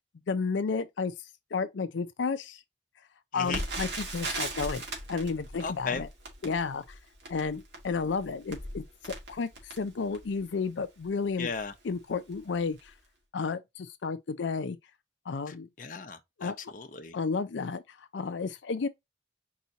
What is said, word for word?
The minute I start my toothbrush, um, Mhm. my teeth just start going. I don't even think about Okay. it. Yeah, and and I love it. It's it's a quick, simple, easy, but really im Yeah. important way, uh, to start the day. Um, Yeah, I absolutely. I love that. Uh, it's and you